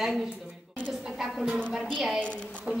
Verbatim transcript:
Questo spettacolo in Lombardia è il